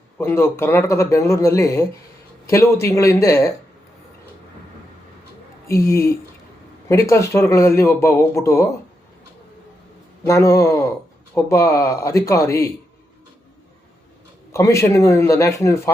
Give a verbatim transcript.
ಒಂದು ಕರ್ನಾಟಕದ ಬೆಂಗಳೂರಿನಲ್ಲಿ ಕೆಲವು ತಿಂಗಳ ಹಿಂದೆ ಈ ಮೆಡಿಕಲ್ ಸ್ಟೋರ್ಗಳಲ್ಲಿ ಒಬ್ಬ ಹೋಗ್ಬಿಟ್ಟು ನಾನು ಒಬ್ಬ ಅಧಿಕಾರಿ ಕಮಿಷನ್ನಿಂದ ನ್ಯಾಷನಲ್